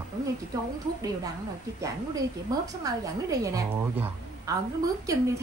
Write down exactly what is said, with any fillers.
Cũng như chị cho uống thuốc đều đặn rồi, chị chẳng có đi, chị bóp sống mau dẫn nó đi vậy nè. Ồ dạ. Ờ, nó bước chân đi